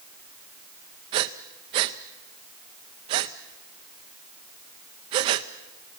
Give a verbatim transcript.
(no speech)